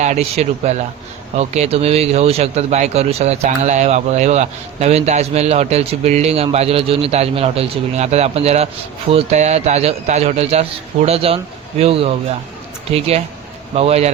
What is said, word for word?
अडीचशे रुपयाला. ओके, तुम्ही बी घेऊ शकतात, बाय करू शकता, चांगला आहे वापर. हे बघा नवीन ताजमहल हॉटेलची बिल्डिंग आणि बाजूला जुनी ताजमहल हॉटेलची बिल्डिंग. आता आपण जरा फुल त्या ताज ताज हॉटेलच्या पुढं जाऊन व्ह्यू घेऊया. ठीक आहे, बघूया जरा.